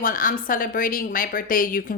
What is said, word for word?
when I'm celebrating my birthday, you can